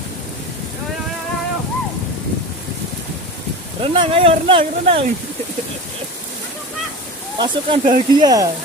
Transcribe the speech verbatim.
Renang, ayo renang, renang. Pasukan bahagia.